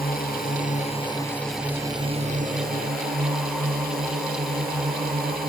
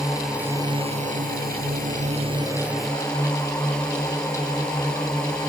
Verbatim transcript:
(no speech)